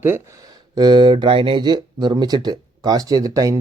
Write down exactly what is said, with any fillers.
drainage निर्मिച്ചിട്ട് cast ചെയ്തിട്ട്